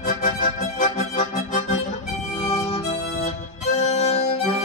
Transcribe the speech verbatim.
(no speech)